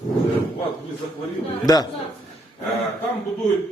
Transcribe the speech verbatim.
Влад, ви захворіли? Да. Там будують